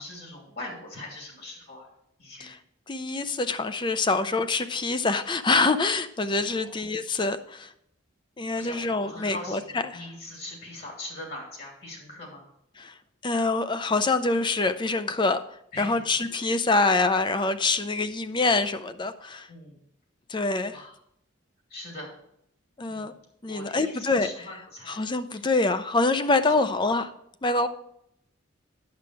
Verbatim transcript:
是这种外国菜是什么时候啊？以前？第一次尝试小时候吃披萨，我觉得这是第一哦，次，应该就是这种我很美好奇，你国菜。第一次吃披萨吃的哪家？必胜客吗？呃，好像就是必胜客，然后吃披萨呀，然后吃那个意面什么的。嗯，对，哇，是的，嗯，嗯，你呢？哎，我第一不对，次吃外国菜，好像不对呀，好像是麦当劳啊，麦当